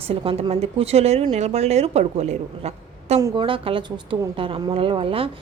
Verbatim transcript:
అసలు కొంతమంది కూర్చోలేరు, నిలబడలేరు, పడుకోలేరు. రక్తం కూడా కళ్ళ చూస్తూ ఉంటారు. ఆ మొలల వల్ల